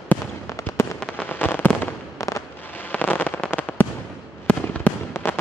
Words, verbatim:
(no speech)